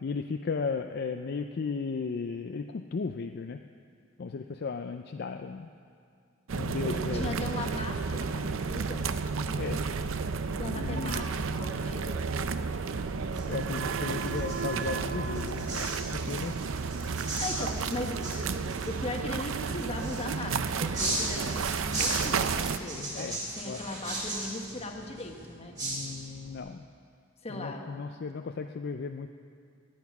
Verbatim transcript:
e ele fica é, meio que... ele cultua o Vader, né? Como se ele fosse, sei lá, uma entidade. Um Deus, já deu uma mas o pior é que ele nem precisava usar nada. Sem aquela massa ele nem respirava direito, né? Não. Sei lá. Não, não, não consegue sobreviver muito